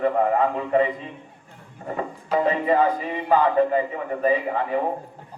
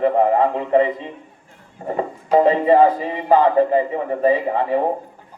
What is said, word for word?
आंघोळ करायची काही अशी माठ काय ते म्हणतात एक घाण येऊ